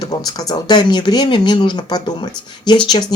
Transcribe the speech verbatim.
Он сказал: дай мне время, мне нужно подумать. Я сейчас не